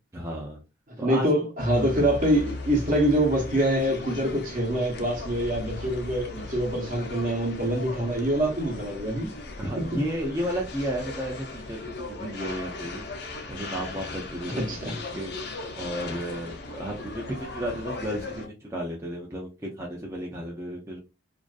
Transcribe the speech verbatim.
हाँ, तो नहीं तो आज हाँ, तो फिर आप पे इस तरह की जो मस्तियाँ हैं, टीचर को छेड़ना है क्लास में या बच्चों को बच्चों को परेशान करना है, उनका लंच उठाना, ये वाला आपने नहीं करा होगा अभी? हाँ, ये ये वाला किया है बेटा, ऐसे टीचर के स्टूडेंट बोल रहे थे, मुझे नाम वाम करते थे अच्छा। उसके। और हम जो टिफिन चुराते थे, गर्ल्स के टिफिन चुरा लेते थे, मतलब उनके खाने से पहले ही खा लेते थे, फिर